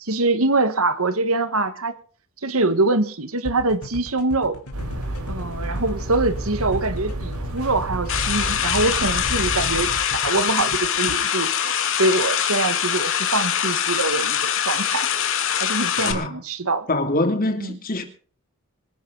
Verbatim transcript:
其实因为法国这边的话，它就是有一个问题，就是它的鸡胸肉，嗯，然后所有的鸡肉我感觉比猪肉还要腥，然后我可能自己感觉把握不好这个处理度，所以我现在其实我是放弃鸡肉的一种状态，还是很羡慕你们吃到的。法国那边鸡鸡